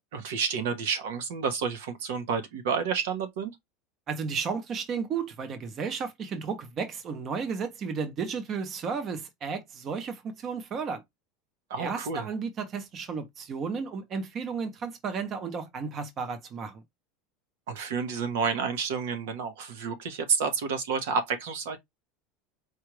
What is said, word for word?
Und wie stehen da die Chancen, dass solche Funktionen bald überall der Standard sind? Also die Chancen stehen gut, weil der gesellschaftliche Druck wächst und neue Gesetze wie der Digital Service Act solche Funktionen fördern. Oh, Erste cool. Anbieter testen schon Optionen, um Empfehlungen transparenter und auch anpassbarer zu machen. Und führen diese neuen Einstellungen denn auch wirklich jetzt dazu, dass Leute abwechslungsreich